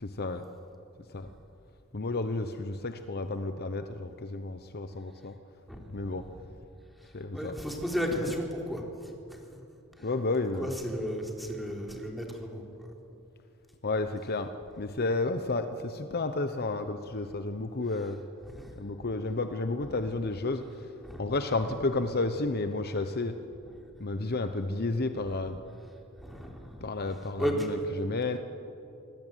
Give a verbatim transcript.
C'est ça, c'est ça. Moi aujourd'hui, je, je sais que je pourrais pas me le permettre, genre quasiment sûr à cent pour cent. Mais bon. Il ouais, faut se poser la question pourquoi. Ouais, bah oui. Pourquoi ouais. c'est le, c'est le, c'est le maître mot. Ouais, c'est clair. Mais c'est ouais, c'est super intéressant hein, comme sujet, ça. J'aime beaucoup, euh, j'aime beaucoup, j'aime beaucoup ta vision des choses. En vrai, je suis un petit peu comme ça aussi, mais bon, je suis assez. Ma vision est un peu biaisée par, par la par ouais, la vie que je mène.